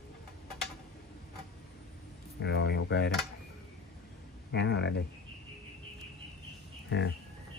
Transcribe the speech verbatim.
Rồi ok đó, ngắn lại đi ha.